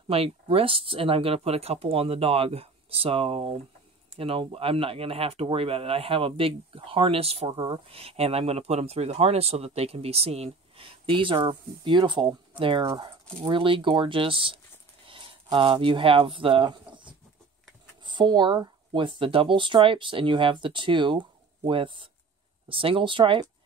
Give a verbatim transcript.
my wrists, and I'm going to put a couple on the dog. So, you know, I'm not going to have to worry about it. I have a big harness for her, and I'm going to put them through the harness so that they can be seen. These are beautiful. They're really gorgeous. Uh, you have the four with the double stripes, and you have the two with the single stripe.